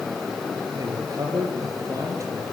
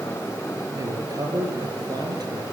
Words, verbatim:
They were covered with font